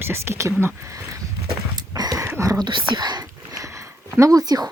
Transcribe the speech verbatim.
Скільки воно градусів. На вулиці